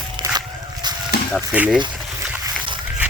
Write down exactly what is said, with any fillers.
তার ছেলে